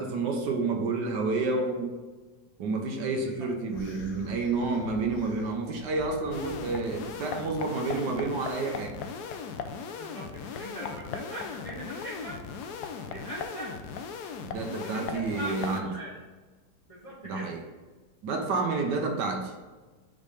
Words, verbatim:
في النص ومجهول الهويه و... ومفيش اي سكيورتي من اي نوع ما بيني وما بينه، مفيش اي اصلا اتفاق مسبق ما بيني وما بينه على اي حاجه. الداتا بتاعتي عندي، ده حقيقي، بدفع من الداتا بتاعتي.